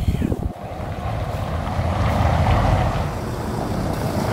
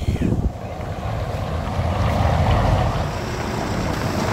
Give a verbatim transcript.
(no speech)